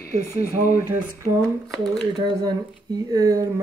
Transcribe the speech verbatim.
This is how it has come. So it has an E A R